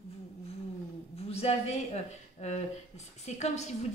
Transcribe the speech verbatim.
vous, vous, vous avez... Euh, euh, c'est comme si vous